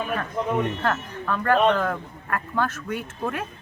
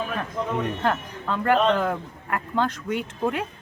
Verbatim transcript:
হ্যাঁ আমরা এক মাস ওয়েট করে